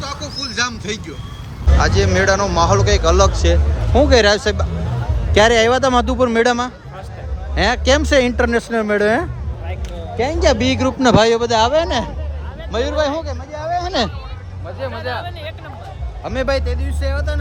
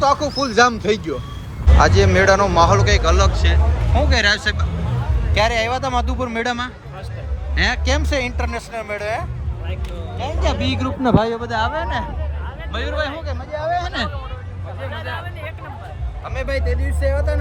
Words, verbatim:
રસ્તો આખો ફૂલ જામ થઈ ગયો. આજે મેળાનો માહોલ કંઈક અલગ છે. શું કહી રહ્યા સાહેબ, ક્યારે આવ્યા હતા માધુપુર મેળામાં? હે, કેમ છે ઇન્ટરનેશનલ મેળો? હે, કેમ કે બી ગ્રુપના ભાઈઓ બધા આવે ને? મયુરભાઈ શું કે મજા આવે છે ને? અમે ભાઈ તે દિવસે આવ્યા હતા